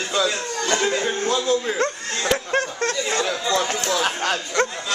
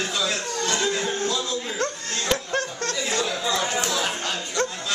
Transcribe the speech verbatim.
One more minute.